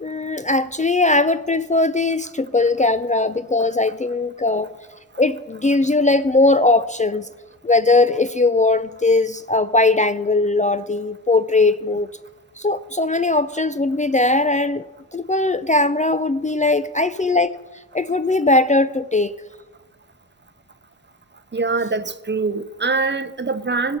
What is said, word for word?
Mm, actually, I would prefer this triple camera because I think uh, it gives you like more options. Whether if you want this uh, wide angle or the portrait modes, so so many options would be there, and triple camera would be like I feel like it would be better to take. Yeah, that's true. And the brand